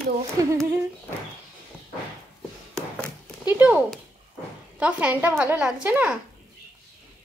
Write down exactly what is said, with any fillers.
दो টিটু তো ফ্যানটা ভালো লাগছে না